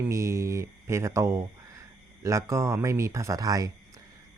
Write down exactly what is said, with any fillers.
มีเพย์สโตร์แล้วก็ไม่มีภาษาไทย